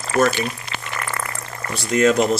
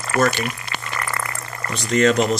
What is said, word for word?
working. Those are the air bubbles.